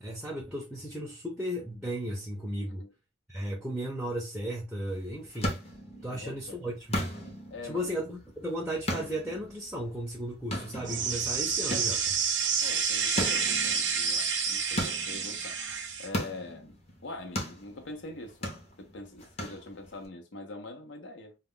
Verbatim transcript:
É, sabe, eu tô me sentindo super bem, assim, comigo. É, comendo na hora certa, enfim. Tô achando isso ótimo. É, Tipo assim, eu tô com vontade de fazer até nutrição como segundo curso, sabe? Começar esse ano já. é, isso aí é interessante, eu acho. Não sei se eu vou gostar. É, uai, amigo, nunca pensei nisso. Eu pense- Você já tinha pensado nisso, mas é uma, uma ideia.